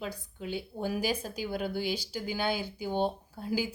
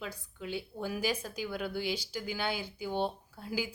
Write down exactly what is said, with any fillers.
ಪಡಿಸ್ಕೊಳ್ಳಿ. ಒಂದೇ ಸತಿ ಬರೋದು, ಎಷ್ಟು ದಿನ ಇರ್ತೀವೋ ಖಂಡಿತ